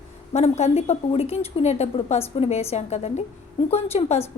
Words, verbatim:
మనం కందిపప్పు ఉడికించుకునేటప్పుడు పసుపుని వేసాం కదండి, ఇంకొంచెం పసుపు